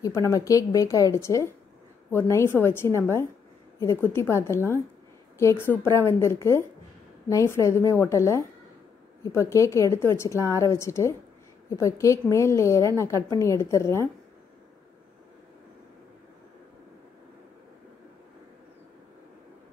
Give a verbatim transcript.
இப்போ நம்ம cake bake ஆகிடுச்சு. ஒரு நைஃபை வச்சு நம்ம இதை குத்தி பார்த்துடலாம். கேக் சூப்பராக வெந்திருக்கு, நைஃப்பில் எதுவுமே ஒட்டலை. இப்போ கேக்கை எடுத்து வச்சுக்கலாம் ஆற வச்சுட்டு. இப்போ கேக் மேல் லேயரை நான் கட் பண்ணி எடுத்துடுறேன்.